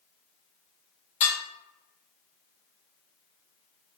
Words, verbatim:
(no speech)